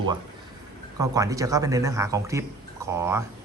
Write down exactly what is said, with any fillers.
ตัวก็ก่อนที่จะเข้าไปในเนื้อหาของคลิปขอ